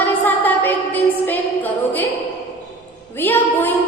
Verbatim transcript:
हमारे साथ आप एक दिन स्पेंड करोगे? We are going